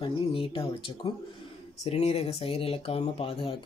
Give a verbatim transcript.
பண்ணி நீட்டாக வச்சுக்கும். சிறுநீரக செயல் இழக்காமல் பாதுகாக்கும்.